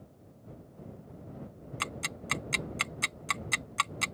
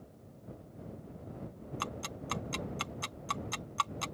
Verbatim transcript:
(no speech)